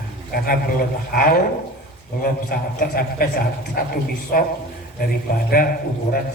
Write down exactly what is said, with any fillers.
karena belum haul, belum sampai satu pisau daripada ukuran